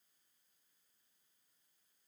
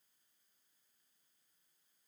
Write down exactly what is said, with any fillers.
(no speech)